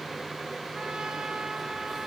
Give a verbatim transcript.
(no speech)